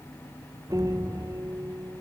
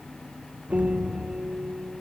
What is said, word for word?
(no speech)